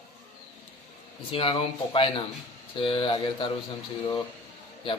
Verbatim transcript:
ইসিং আগম পকাই নাম সে আগের তার উসাম সিরো ইয়া